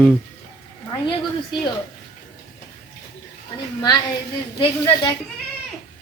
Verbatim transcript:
মাইয়া গরু ছিল মানে মা যেগুলো দেখ